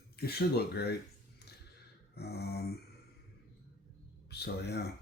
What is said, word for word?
it should look great. Um, so yeah.